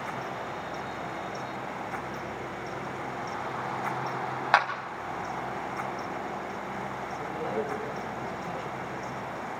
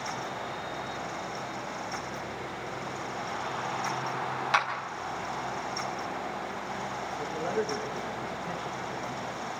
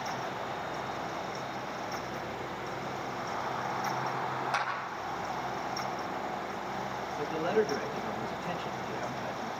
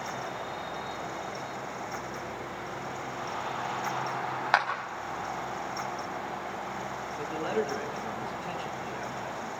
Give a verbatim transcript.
So the letter director was attention to that.